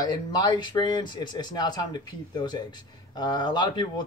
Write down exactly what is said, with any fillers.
In my experience, it's, it's now time to peep those eggs. Uh, a lot of people will